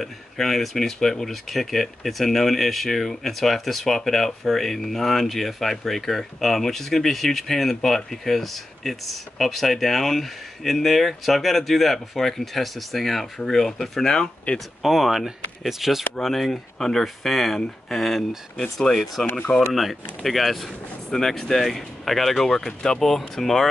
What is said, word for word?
Apparently this mini split will just kick it. It's a known issue, and so I have to swap it out for a non G F I breaker, um, which is going to be a huge pain in the butt because it's upside down in there. So I've got to do that before I can test this thing out for real. But for now, it's on. It's just running under fan, and it's late, so I'm gonna call it a night. Hey guys, it's the next day. I gotta go work a double tomorrow.